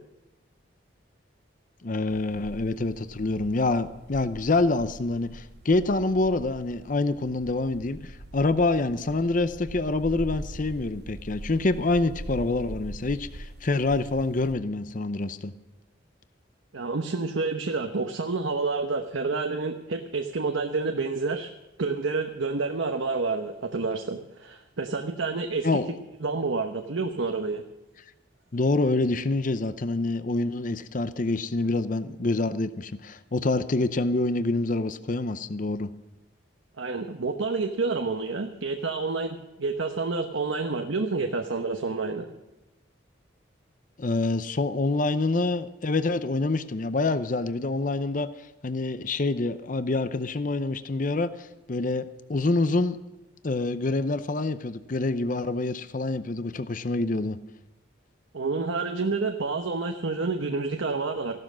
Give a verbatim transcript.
Ee, evet evet hatırlıyorum. Ya ya güzeldi aslında hani G T A'nın bu arada hani aynı konudan devam edeyim. Araba yani San Andreas'taki arabaları ben sevmiyorum pek ya. Çünkü hep aynı tip arabalar var mesela. Hiç Ferrari falan görmedim ben San Andreas'ta. Ya ama şimdi şöyle bir şey de var. doksanlı havalarda Ferrari'nin hep eski modellerine benzer gönder gönderme arabalar vardı hatırlarsan. Mesela bir tane eski tip Ya Lambo vardı, hatırlıyor musun o arabayı? doğru öyle düşününce zaten hani oyunun eski tarihte geçtiğini biraz ben göz ardı etmişim. O tarihte geçen bir oyuna günümüz arabası koyamazsın doğru. Aynen. Modlarla getiriyorlar ama onu ya. G T A Online, G T A San Andreas Online var. Biliyor musun G T A San Andreas Online'ı? Ee, son online'ını evet evet oynamıştım ya bayağı güzeldi. Bir de online'ında hani şeydi bir arkadaşımla oynamıştım bir ara. Böyle uzun uzun e, görevler falan yapıyorduk. Görev gibi araba yarışı falan yapıyorduk. O çok hoşuma gidiyordu. Onun haricinde de bazı online sunucularının günümüzdeki arabalar da var.